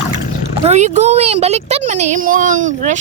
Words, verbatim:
Where are you going? Baliktad man eh mo ang